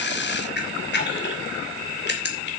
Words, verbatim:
(no speech)